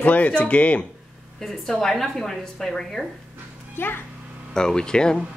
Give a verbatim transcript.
Play, it's a game. Is it still wide enough? You want to just play right here? Yeah. Oh, we can.